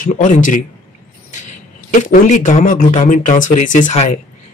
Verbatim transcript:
or injury. If only gamma glutamine transferase is high,